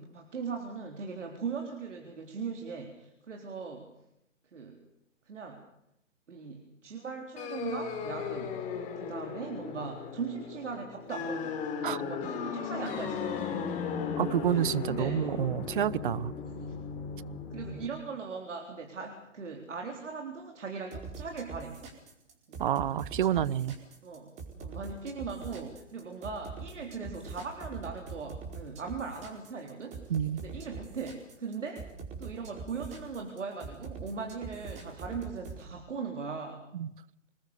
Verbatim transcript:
박빈 사수는 되게 그냥 보여주기를 되게 중요시해. 그래서 그 그냥 우리 주말 출근과 야근, 그 다음에 뭔가 점심시간에 밥도 안 먹고 책상에 앉아있어. 아 그거는 진짜 근데 너무 어, 최악이다. 그리고 이런 걸로 뭔가 근데 자, 그 아래 사람도 자기랑 똑같이 바래. 아 피곤하네. 어, 많이 피곤하고 그리고 뭔가 일을 그래서 잘하면은 나는 또 그, 아무 말 안 하는 스타일이거든? 음. 근데 일을 못해. 근데 또 이런 걸 보여주는 건 좋아해가지고 오만 일을 다 다른 곳에서 다 갖고 오는 거야.